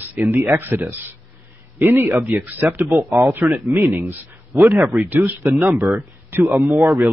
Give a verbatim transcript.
in the Exodus. Any of the acceptable alternate meanings would have reduced the number to a more